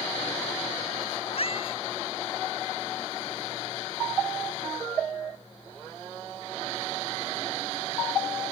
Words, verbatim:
(no speech)